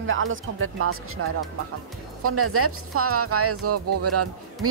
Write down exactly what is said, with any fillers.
wir alles komplett maßgeschneidert machen. Von der Selbstfahrerreise, wo wir dann